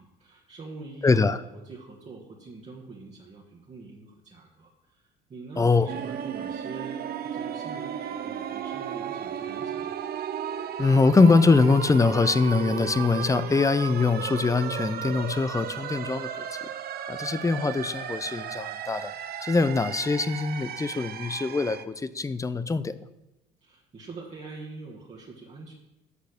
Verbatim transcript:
生物医对的。药在国际合作或竞争会影响药品供应和价格。你呢？平时哦。关注哪些就是新能源体验对生活影响最明显呢？嗯，我更关注人工智能和新能源的新闻，像 A I 应用、数据安全、电动车和充电桩的普及啊，这些变化对生活是影响很大的。现在有哪些新兴领技术领域是未来国际竞争的重点呢？你说的 A I 应用和数据安全。